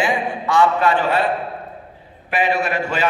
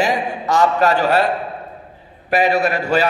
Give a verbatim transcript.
आपका जो है पैर वगैरह धोया